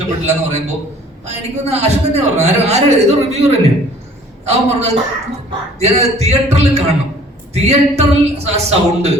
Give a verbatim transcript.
ഇഷ്ടപ്പെട്ടില്ല എന്ന് പറയുമ്പോൾ എനിക്കൊന്ന് അശ്വൻ തന്നെ പറഞ്ഞു, ആരും ആരും ഏതോ റിവ്യൂർ തന്നെ അവൻ പറഞ്ഞത് ഞാൻ തിയേറ്ററിൽ കാണണം, തിയേറ്ററിൽ ആ സൗണ്ട്